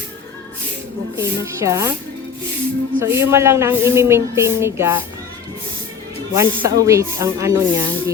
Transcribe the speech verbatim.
Okay na siya. So, iyo man lang na ang i-maintain ni Ga. Once a week ang ano niya,